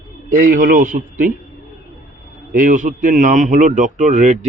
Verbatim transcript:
এই হলো ওষুধটি। এই ওষুধটির নাম হলো ডক্টর রেড্ডি